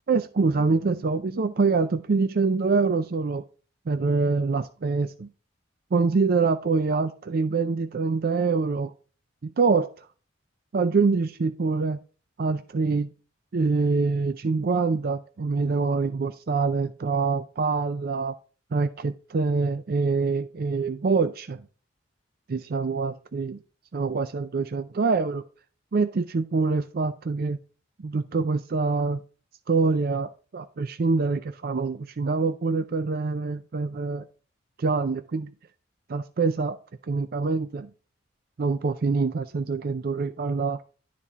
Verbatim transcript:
E scusami tesoro, mi sono pagato più di cento euro solo per eh, la spesa. Considera poi altri venti trenta euro di torta. Aggiungici pure altri eh, cinquanta che mi devono rimborsare tra palla, racchette e, e bocce. Quindi siamo altri, siamo quasi a duecento euro. Mettici pure il fatto che in tutta questa storia, a prescindere che fa, non cucinavo pure per, per Gianni, e quindi la spesa tecnicamente non un po' finita, nel senso che dovrei farla